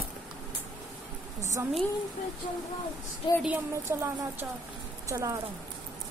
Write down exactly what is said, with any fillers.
जमीन पे चल रहा, स्टेडियम में चलाना चा, चला रहा।